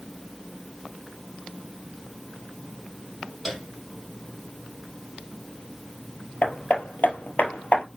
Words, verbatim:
(no speech)